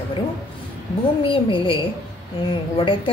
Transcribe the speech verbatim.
ಅವರು ಭೂಮಿಯ ಮೇಲೆ ಒಡೆತ